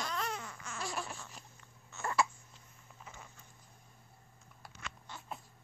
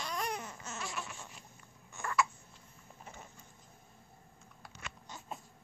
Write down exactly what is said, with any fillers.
(no speech)